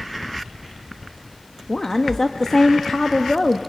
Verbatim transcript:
One is up the same cobbled road